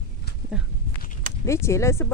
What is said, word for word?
Leceh lah sebab